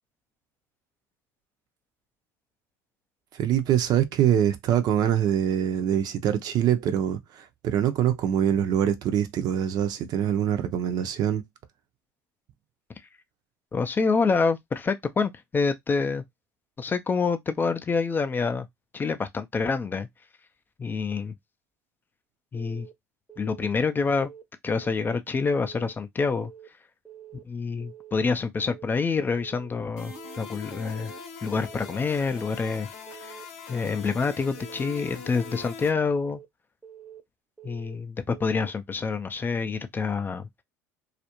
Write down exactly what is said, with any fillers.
Felipe, sabes que estaba con ganas de, de visitar Chile, pero, pero no conozco muy bien los lugares turísticos de allá. Si tenés alguna recomendación. Oh, sí, hola, perfecto, Juan. Eh, te- no sé cómo te podría ayudar. Mira, Chile es bastante grande y, y lo primero que va, que vas a llegar a Chile va a ser a Santiago. Y podrías empezar por ahí, revisando la cul- eh, lugares para comer, lugares eh, emblemáticos de Chile, de, de Santiago. Y después podrías empezar, no sé, irte